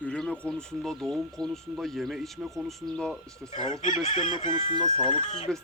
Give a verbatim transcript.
üreme konusunda, doğum konusunda, yeme içme konusunda, işte sağlıklı beslenme konusunda, sağlıksız beslenme